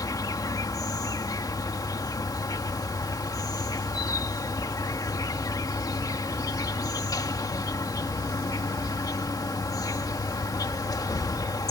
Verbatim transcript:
(no speech)